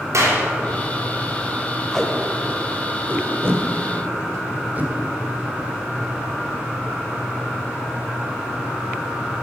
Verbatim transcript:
(no speech)